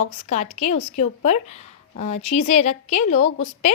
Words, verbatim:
box काट के उसके ऊपर चीज़ें रख के लोग उस पे